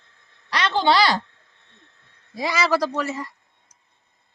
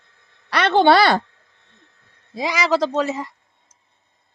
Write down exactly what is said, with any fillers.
आगोमा ए आगो त बोले